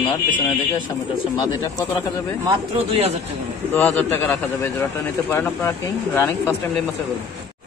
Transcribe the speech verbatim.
পিছনের দিকে সামনে চলছে মাদ। এটা কত রাখা যাবে? মাত্র দুই হাজার টাকা। দু হাজার টাকা রাখা যাবে। এই জোড়াটা নিতে পারেন আপনারা। কিং রানিং ফার্স্ট টাইম ডিম বাচ্চা করবেন।